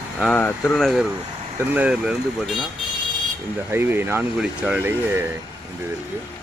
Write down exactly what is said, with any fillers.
திருநகர் திருநகர்லேருந்து பார்த்திங்கன்னா இந்த ஹைவே நான்கு வழிச்சாலையே இந்த இது இருக்குது.